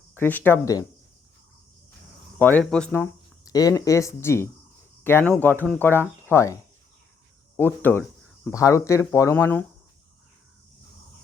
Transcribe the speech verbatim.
খ্রিস্টাব্দে। পরের প্রশ্ন, এনএসজি কেন গঠন করা হয়? উত্তর, ভারতের পরমাণু